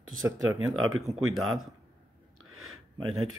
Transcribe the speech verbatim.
do seu tratamento, abre com cuidado, mas a gente